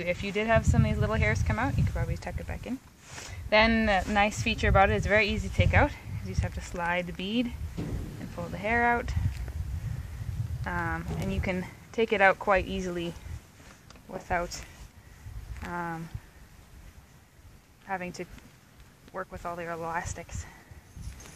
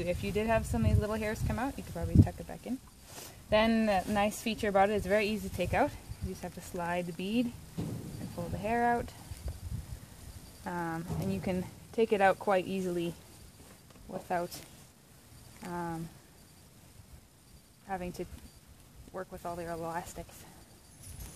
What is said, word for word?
If you did have some of these little hairs come out, you could probably tuck it back in. Then a nice feature about it is very easy to take out. You just have to slide the bead and pull the hair out. Um, and you can take it out quite easily without um, having to work with all your elastics.